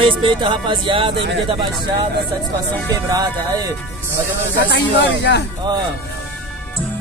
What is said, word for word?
Respeita a rapaziada, M D da Baixada, satisfação quebrada. Aí, já tá indo já. Ó.